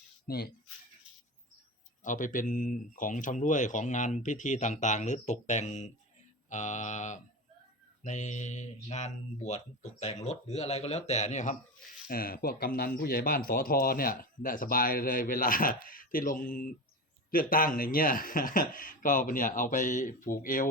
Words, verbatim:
นี่เอาไปเป็นของชำร่วยของงานพิธีต่างๆหรือตกแต่งในงานบวชตกแต่งรถหรืออะไรก็แล้วแต่เนี่ยครับพวกกำนันผู้ใหญ่บ้านสอทอเนี่ยได้สบายเลยเวลาที่ลงเลือกตั้งอย่างเงี้ยก็เนี่ยเอาไปผูกเอว